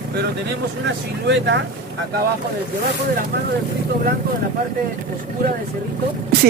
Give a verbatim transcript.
pero tenemos una silueta acá abajo, debajo de las manos del Cristo Blanco, en la parte oscura del cerrito. Sí.